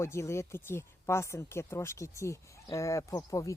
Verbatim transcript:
поділити ті пасинки, трошки ті повід.